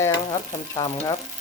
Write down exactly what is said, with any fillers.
แดงครับฉ่ำๆครับ